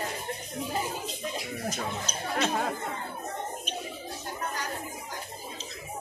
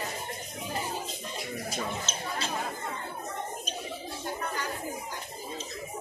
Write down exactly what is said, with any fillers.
嗯，这样。